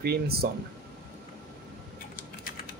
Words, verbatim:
Crimson.